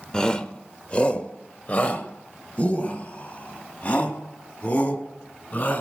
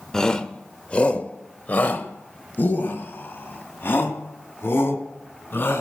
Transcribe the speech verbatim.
(no speech)